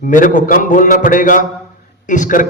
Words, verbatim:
मेरे को कम बोलना पड़ेगा, इस करके